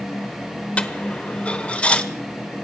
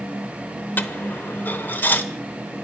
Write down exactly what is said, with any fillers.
(no speech)